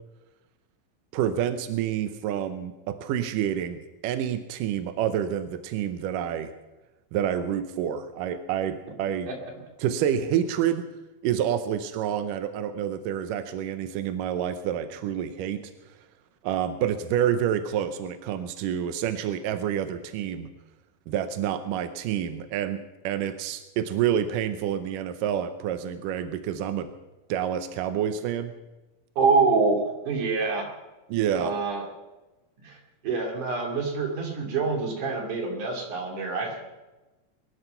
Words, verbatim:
prevents me from appreciating any team other than the team that I that I root for. I I, I to say hatred is awfully strong. I don't I don't know that there is actually anything in my life that I truly hate, um, but it's very very close when it comes to essentially every other team that's not my team, and and it's it's really painful in the N F L at present, Greg, because I'm a Dallas Cowboys fan. Oh yeah. Yeah, uh, yeah. Uh, Mister Mister Jones has kind of made a mess down there. I